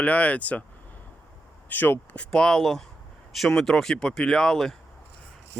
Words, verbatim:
що впало, що ми трохи попіляли.